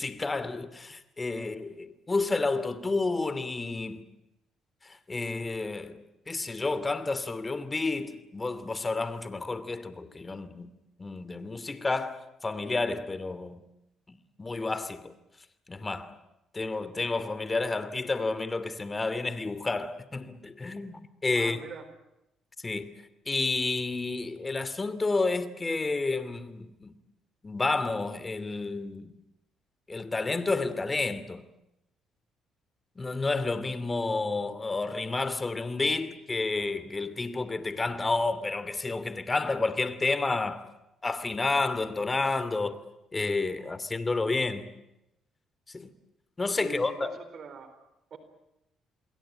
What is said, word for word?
musical, eh, usa el autotune y, eh, qué sé yo, canta sobre un beat. Vos, vos sabrás mucho mejor que esto, porque yo mm, de música familiares, pero muy básico. Es más, tengo, tengo familiares artistas, pero a mí lo que se me da bien es dibujar. Ah, Eh, mira. Sí, y el asunto es que, mm, vamos, el, el talento es el talento. No, no es lo mismo oh, rimar sobre un beat que, que el tipo que te canta, oh, pero que sea, o que te canta cualquier tema afinando, entonando, eh, haciéndolo bien. Sí. No sé qué Sí, es onda. otra.